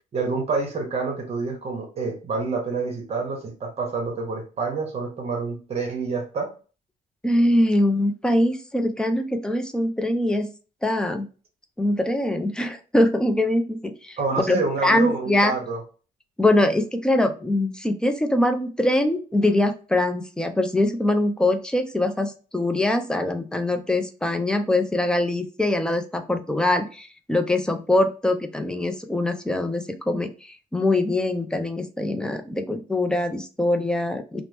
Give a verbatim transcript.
¿De algún país cercano que tú digas como, eh, vale la pena visitarlo si estás pasándote por España, solo es tomar un tren y ya está? Eh, un país cercano que tomes un tren y ya está. Un tren. Qué difícil. O no Bueno, sé, un avión o un Francia. carro. Bueno, es que claro, mm, si tienes que tomar un tren, diría Francia, pero si tienes que tomar un coche, si vas a Asturias, al, al norte de España, puedes ir a Galicia y al lado está Portugal, lo que es Oporto, que también es una ciudad donde se come muy bien, también está llena de cultura, de historia,